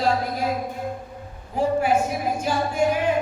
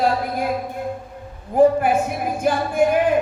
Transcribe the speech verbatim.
वो पैसे भी जाते रहे।